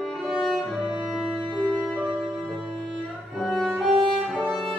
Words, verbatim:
(no speech)